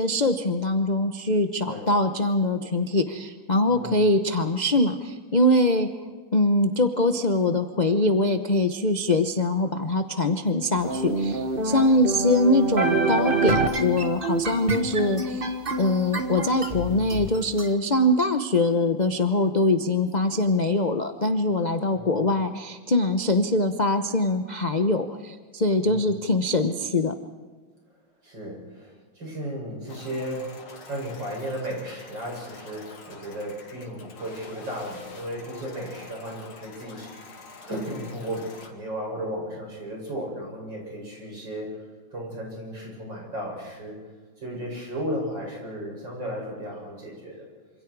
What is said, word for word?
社群当中去找到这样的群体，然后可以尝试嘛，因为嗯，就勾起了我的回忆，我也可以去学习，然后把它传承下去。像一些那种糕点，我好像就是嗯，我在国内就是上大学的时候都已经发现没有了，但是我来到国外竟然神奇的发现还有，所以就是挺神奇的。是，就是你这些让你怀念的美食啊，其实我觉得并不会是个大问题，因为这些美食的话，你可以自己自己通过朋友啊或者网上学着做，然后你也可以去一些中餐厅试图买到吃，所以这食物的话还是相对来说比较好解决的。